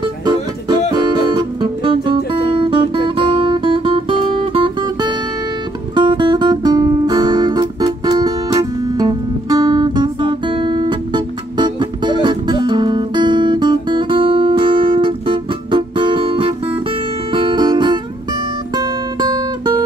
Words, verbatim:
(no speech)